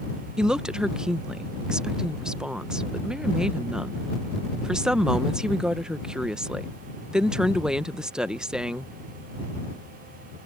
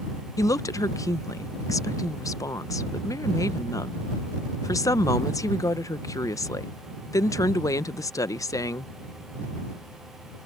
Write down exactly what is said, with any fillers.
He looked at her keenly, expecting a response, but Mary made him none. For some moments he regarded her curiously, then turned away into the study, saying,